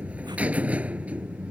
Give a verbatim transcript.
(no speech)